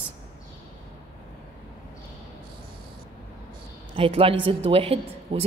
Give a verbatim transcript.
هيطلع لي زد واحد وزد